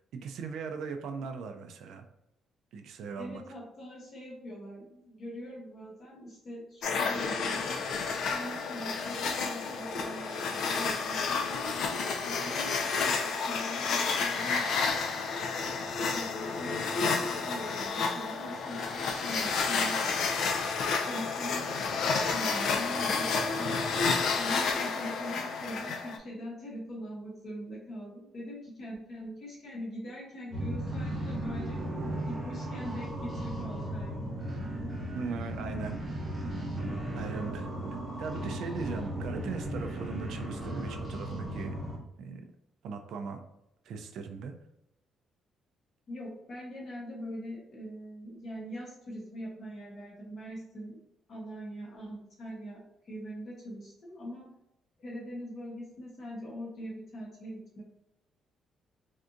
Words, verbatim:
İkisini bir arada yapanlar var mesela. Bilgisayar Evet, almak. hatta şey yapıyorlar. Görüyorum bazen işte şu bilgisayarı almak bilgisayarı bilgisayardan bilgisayardan işte tamamen şeyden bilgisayardan çıkarıyorlar. Çıkartma süresi on on konuşma süresinden vazgeçiyorlar. Sonra internet kayıp Türkiye'den telefon almak zorunda kaldık. Dedim ki kendi kendime keşke hani giderken kırılsaydı da bari gitmişken denk getirip alsaydım. Hı, aynen. Aynen. Ya bir de şey diyeceğim. Karadeniz taraflarında çalıştığım için bu taraftaki e, konaklama tesislerinde. Yok, ben genelde böyle e, yani yaz turizmi yapan yerlerde Mersin, Alanya, Antalya kıyılarında çalıştım ama Karadeniz bölgesine sadece Ordu'ya bir tatile gitmedim.